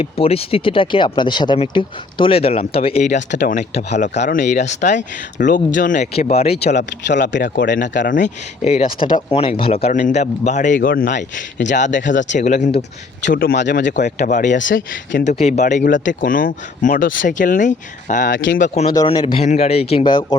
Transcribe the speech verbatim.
এই পরিস্থিতিটাকে আপনাদের সাথে আমি একটু তুলে ধরলাম। তবে এই রাস্তাটা অনেকটা ভালো, কারণ এই রাস্তায় লোকজন একেবারেই চলা চলাফেরা করে না, কারণে এই রাস্তাটা অনেক ভালো। কারণ ইন্দা বাড়ি ঘর নাই, যা দেখা যাচ্ছে এগুলো কিন্তু ছোট, মাঝে মাঝে কয়েকটা বাড়ি আছে, কিন্তু এই বাড়িগুলোতে কোনো মোটর সাইকেল নেই কিংবা কোনো ধরনের ভ্যান গাড়ি কিংবা